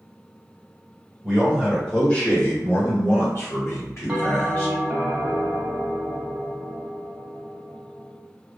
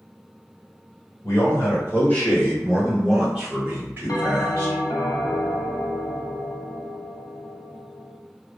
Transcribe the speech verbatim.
We all had a close shave more than once for being too fast.